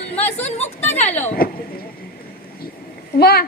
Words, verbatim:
पासून मुक्त झालो. वा